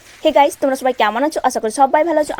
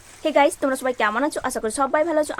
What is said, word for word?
Hey guys, তোমরা সবাই কেমন আছো? আশা করি সবাই ভালো আছো।